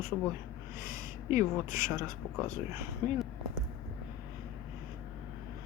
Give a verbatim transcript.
собою. І от ще раз показую.